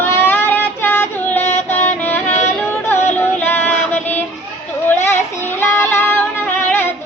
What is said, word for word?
वाऱ्याच्या झुळकान हालू डोलू लागली तुळशीला लावून हळद